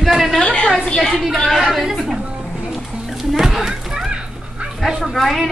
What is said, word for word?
You got another present that you need to open. Open that one. That's for Diane.